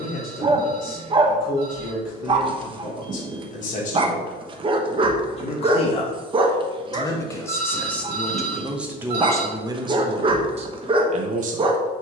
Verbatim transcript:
Head to the knees, and cool to your clear thoughts, and says to her, "You are clear. Remember, Kelsey says that you are to close the doors on the women's wardrobes, and also